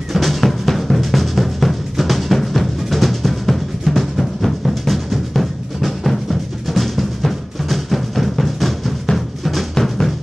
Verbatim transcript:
(no speech)